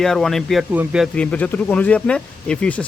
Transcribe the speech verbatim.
ampere one ampere two ampere three ampere যতটুকু অনুযায়ী আপনি এই ফিউজটা